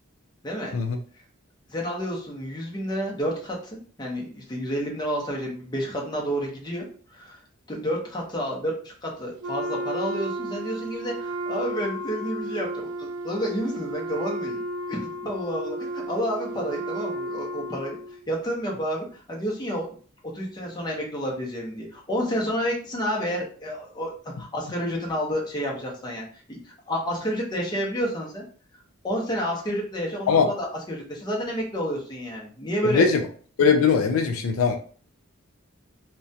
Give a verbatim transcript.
Değil Hı mi? hı. Sen alıyorsun yüz bin lira dört katı. Yani işte yüz elli bin lira olsa bile beş katına doğru gidiyor. Dört katı, dört buçuk katı fazla para alıyorsun. Sen diyorsun ki bize abi ben sevdiğim bir şey yapacağım. Kanka iyi misiniz? Ben kafanı değil. Allah Allah. Al abi parayı, tamam mı? O, o parayı. Yatırım yap abi. Hani diyorsun ya otuz üç sene sonra emekli olabileceğim diye. on sene sonra emeklisin abi, eğer e, o, asgari ücretin aldığı şey yapacaksan yani. A, asgari ücretle yaşayabiliyorsan sen on sene asgari ücretle yaşa, ondan sonra Ama da asgari ücretle yaşa. Zaten emekli oluyorsun yani. Niye böyle? Emreciğim öyle bir durum var. Emreciğim şimdi tamam.